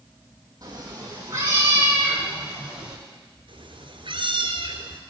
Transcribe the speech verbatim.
(no speech)